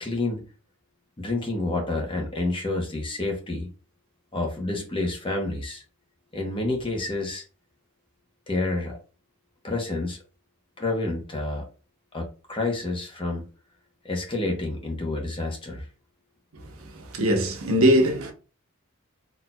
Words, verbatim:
clean drinking water and ensures the safety of displaced families. In many cases, their presence prevent uh, a crisis from escalating into a disaster. Yes, indeed.